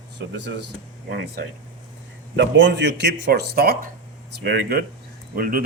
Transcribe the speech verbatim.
So this is one side. The bones you keep for stock. It's very good. We'll do